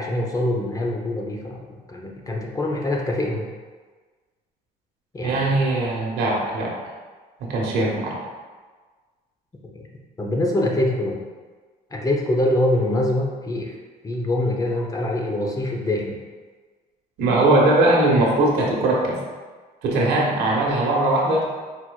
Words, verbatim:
عشان يوصلوا للمهام الموجودة دي، فكانت الكورة محتاجة تكافئهم. يعني لا لا ما كانش ينفع. طب بالنسبة لأتلتيكو، أتلتيكو ده اللي هو بالمناسبة في في جملة كده زي ما بتقال عليه الوصيف الدائم. ما هو ده بقى اللي المفروض كانت الكرة تكافئ. توتنهام عملها مرة واحدة